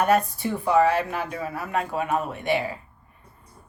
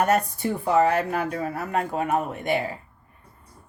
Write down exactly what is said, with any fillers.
That's too far. I'm not doing, I'm not going all the way there.